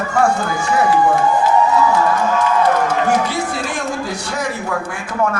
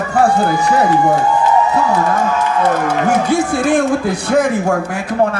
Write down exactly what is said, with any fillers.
Cause for the charity work. Come on now. He gets it in with the charity work, man. Come on now.